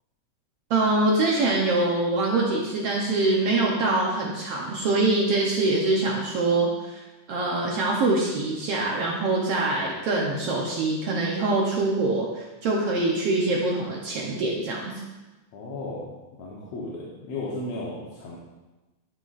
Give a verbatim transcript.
嗯，我之前有玩过几次，但是没有到很长，所以这次也是想说，呃，想要复习一下，然后再更熟悉，可能以后出国就可以去一些不同的潜点这样子。哦，蛮酷的，因为我是没有尝